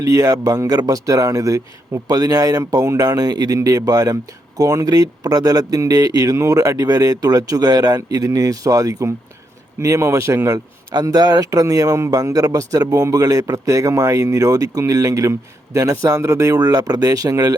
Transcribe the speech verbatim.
വലിയ ബങ്കർ ബസ്റ്ററാണിത്. മുപ്പതിനായിരം പൗണ്ടാണ് ഇതിൻ്റെ ഭാരം. കോൺക്രീറ്റ് പ്രതലത്തിൻ്റെ ഇരുന്നൂറ് അടി വരെ തുളച്ചു കയറാൻ ഇതിന് സാധിക്കും. നിയമവശങ്ങൾ. അന്താരാഷ്ട്ര നിയമം ബങ്കർ ബസ്റ്റർ ബോംബുകളെ പ്രത്യേകമായി നിരോധിക്കുന്നില്ലെങ്കിലും ജനസാന്ദ്രതയുള്ള പ്രദേശങ്ങളിൽ